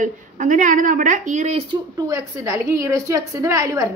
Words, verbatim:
അങ്ങനെയാണ് നമ്മുടെ E raise to to എക്സിന്റെ അല്ലെങ്കിൽ ഇ റേസ് ടു എക്സിന്റെ വാല്യൂ വരുന്നത്.